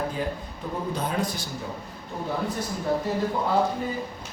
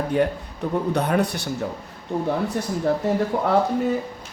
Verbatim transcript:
दिया है, तो अगर उदाहरण से समझाओ तो उदाहरण से समझाते हैं। देखो आपने